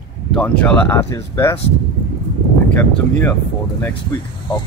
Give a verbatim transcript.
Don Jala at his best. They kept him here for the next week.